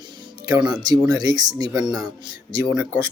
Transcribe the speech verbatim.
কেননা জীবনে রিস্ক নেবেন না, জীবনে কষ্ট